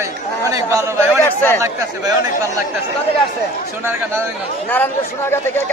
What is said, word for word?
অনেক ভালো ভাই, অনেক ভালো লাগতেছে ভাই, অনেক ভালো লাগতেছে। সোনারগাঁ নারায়ণগঞ্জ। নারায়ণগঞ্জ সোনারগাঁ থেকে